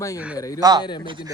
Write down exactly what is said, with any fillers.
ഇരുപതിനായിരം എം എച്ചിന്റെ